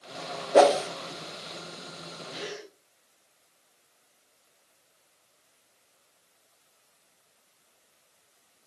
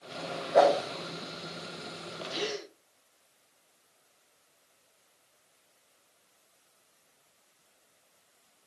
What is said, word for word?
(no speech)